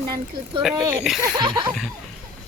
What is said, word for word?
นั่นคือทุเรศ